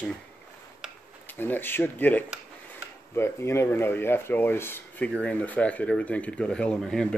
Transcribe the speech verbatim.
and that should get it, but you never know. You have to always figure in the fact that everything could go to hell in a handbag.